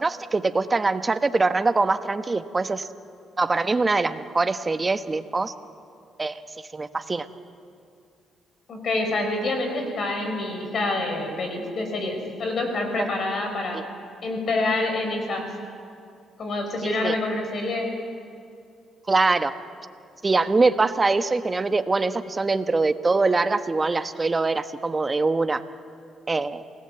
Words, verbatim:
no sé, que te cuesta engancharte, pero arranca como más tranqui y después es... No, para mí es una de las mejores series, lejos. Eh, sí, sí, me fascina. Ok, o sea, definitivamente está en mi lista de pelis, de series. Solo tengo que estar preparada para sí. entrar en esas, como de obsesionarme sí, sí. con una serie. Claro. Sí, a mí me pasa eso y generalmente, bueno, esas que son dentro de todo largas, igual las suelo ver así como de una. Eh,